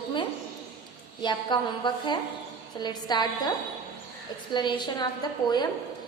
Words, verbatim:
में ये आपका होमवर्क है। So let's start the explanation of the poem.